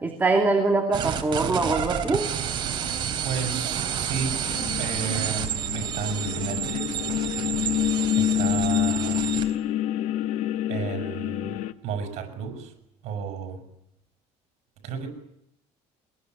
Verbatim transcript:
¿Está en alguna plataforma o algo así? Pues sí, eh, está en Netflix, está en Movistar Plus, o creo que